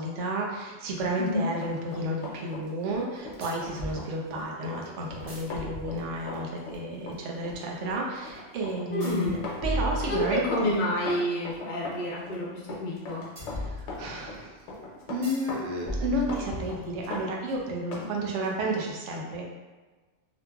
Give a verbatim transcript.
Sicuramente eri un pochino di più, poi si sono sviluppate, no? Tipo anche quelle di Luna e eccetera eccetera, e, però sicuramente... Come mai era quello più seguito? Mm, non ti saprei dire. Allora, io credo che quando c'è un evento c'è sempre